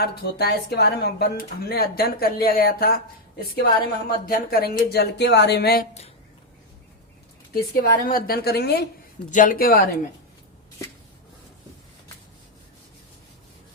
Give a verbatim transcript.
अर्थ होता है, इसके बारे में हम हमने अध्ययन कर लिया गया था। इसके बारे में हम अध्ययन करेंगे जल के बारे में। किसके बारे में अध्ययन करेंगे? जल के बारे में।